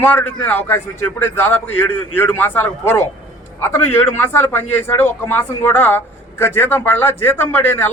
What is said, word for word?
కుమారుడికి నేను అవకాశం ఇచ్చి ఎప్పుడైతే దాదాపుగా ఏడు ఏడు మాసాలకు పూర్వం అతను ఏడు మాసాలు పనిచేశాడు. ఒక్క మాసం కూడా ఇక జీతం పడలా. జీతం పడే నెల